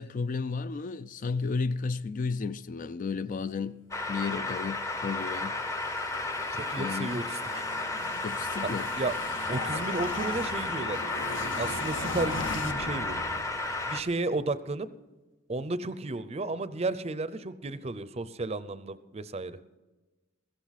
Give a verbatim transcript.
problem var mı? Sanki öyle birkaç video izlemiştim ben. Böyle bazen bir yere dalıp kalıyor. Çok Çok yani seviyor otistik. otistik mi? Ya otizmin o türü de şey diyorlar. Aslında süper güçlü gibi bir şey bu. Bir şeye odaklanıp onda çok iyi oluyor ama diğer şeylerde çok geri kalıyor sosyal anlamda vesaire.